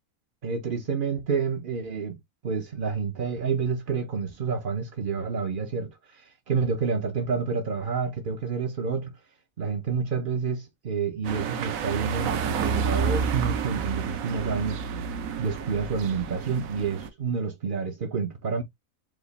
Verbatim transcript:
Eh, tristemente, eh, pues la gente hay hay veces cree con estos afanes que lleva la vida, ¿cierto? Que me tengo que levantar temprano para ir a trabajar, que tengo que hacer esto, lo otro. La gente muchas veces, eh, y eso se está viendo reflejado mucho en los últimos años, descuida su alimentación y es uno de los pilares, te cuento. Para